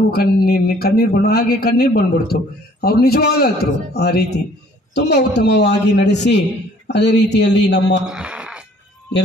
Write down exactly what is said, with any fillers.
ಕಣ್ಣೀರು ಕಣ್ಣೀರು ಬಂದು ಹಾಗೆ ಕಣ್ಣೀರು ಬಂದ್ಬಿಡ್ತು. ಅವ್ರು ನಿಜವಾಗಲ್ರು ಆ ರೀತಿ ತುಂಬ ಉತ್ತಮವಾಗಿ ನಡೆಸಿ ಅದೇ ರೀತಿಯಲ್ಲಿ ನಮ್ಮ